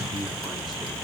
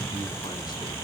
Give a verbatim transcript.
viewpoints